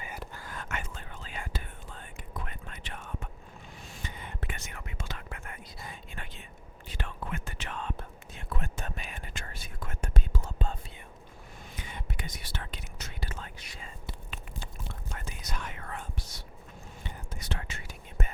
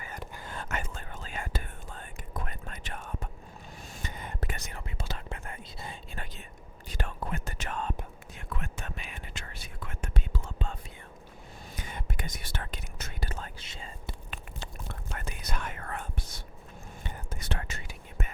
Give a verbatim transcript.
I had, I literally had to like quit my job because, you know, people talk about that. You, you know, you you don't quit the job, you quit the managers, you quit the people above you, because you start getting treated like shit by these higher ups. They start treating you bad.